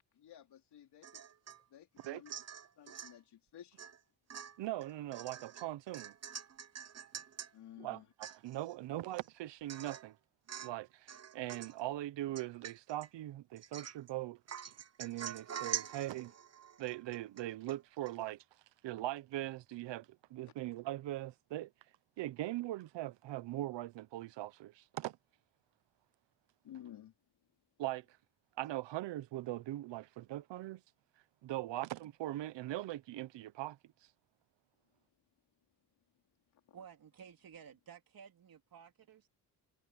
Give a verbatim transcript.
Yeah, but see, they they they can assumption that you're fishing. No, no, no, like a pontoon. Mm. Like no, nobody's fishing nothing. Like, and all they do is they stop you, they search your boat, and then they say, hey, they they they look for like your life vest. Do you have this many life vests? They, yeah, game wardens have have more rights than police officers. Mm. Like, I know hunters, what they'll do, like for duck hunters, they'll watch them for a minute and they'll make you empty your pockets. What, in case you get a duck head in your pocket or something?